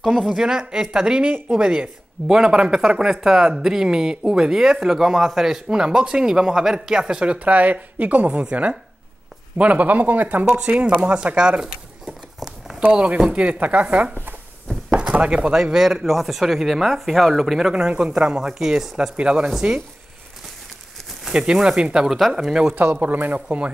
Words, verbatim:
¿Cómo funciona esta Dreamy V diez? Bueno, para empezar con esta Dreamy V diez, lo que vamos a hacer es un unboxing y vamos a ver qué accesorios trae y cómo funciona. Bueno, pues vamos con este unboxing, vamos a sacar todo lo que contiene esta caja para que podáis ver los accesorios y demás. Fijaos, lo primero que nos encontramos aquí es la aspiradora en sí, que tiene una pinta brutal. A mí me ha gustado por lo menos cómo es